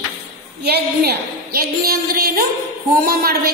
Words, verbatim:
ಯಜ್ಞ ಯಜ್ಞ ಅಂದ್ರೇನು? ಹೋಮ ಮಾಡಬೇಕು.